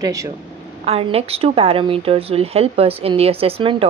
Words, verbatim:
pressure. Our next two parameters will help us in the assessment of